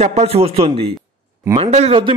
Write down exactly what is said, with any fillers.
చెప్పాల్సి వస్తుంది. మండలి రద్దు